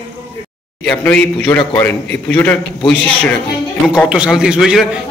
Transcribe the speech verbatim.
আপনারা এই পুজোটা করেন, এই পুজোটার বৈশিষ্ট্যটা কি এবং কত সাল থেকে শুরু হয়েছিল?